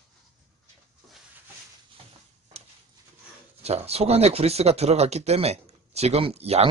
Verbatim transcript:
자, 속 안에 구리스가 들어갔기 때문에 지금 양